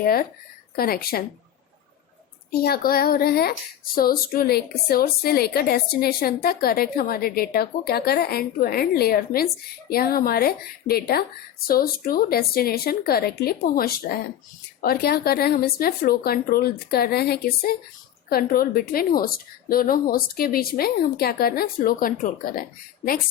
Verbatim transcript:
Air connection. यहाँ क्या हो रहा है, सोर्स टू ले सोर्स से लेकर डेस्टिनेशन तक करेक्ट हमारे डेटा को क्या करें, and to and layer means यहाँ हमारे data source to destination correctly पहुँच रहा है। और क्या कर रहे हैं हम इसमें, फ्लो कंट्रोल कर रहे हैं, किससे, कंट्रोल बिटवीन होस्ट, दोनों होस्ट के बीच में हम क्या कर रहे हैं, फ्लो कंट्रोल कर रहे हैं। नेक्स्ट